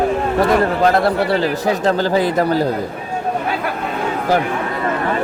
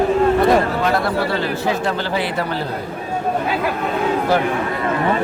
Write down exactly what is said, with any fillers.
কত নেবে? বাটা দাম কত নেবে? শেষ দাম বলে ভাই এই দাম বলে হবে।